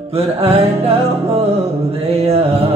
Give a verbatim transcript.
but I know they are.